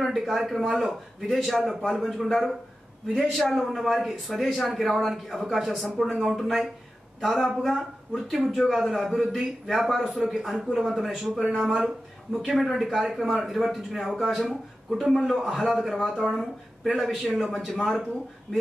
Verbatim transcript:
కార్యక్రమాల్లో విదేశాల్లో పాల్పంచుకుంటారు. విదేశాల్లో ఉన్న వారికి స్వదేశానికి రావడానికి అవకాశాలు సంపూర్ణంగా ఉంటున్నాయి. దాదాపుగా వృత్తి ఉద్యోగాల అభివృద్ధి, వ్యాపారస్తులకు అనుకూలవంతమైన శుభపరిణామాలు, ముఖ్యమైనటువంటి కార్యక్రమాలు నిర్వర్తించుకునే అవకాశము, కుటుంబంలో ఆహ్లాదకర వాతావరణము, పిల్లల విషయంలో మంచి మార్పు.